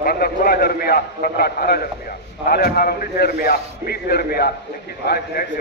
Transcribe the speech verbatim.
पंद्रह सोलह हजार रुपया, सत्रह अठारह हजार रुपया, साढ़े अठारह उन्नीस हजार रुपया, बीस हजार रुपया, इक्कीस बाईस